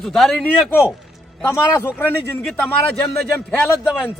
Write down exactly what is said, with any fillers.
સુધારી નહીં શકો. તમારા છોકરાની જિંદગી તમારા જેમ ને જેમ ફેલ જ જવાની છે.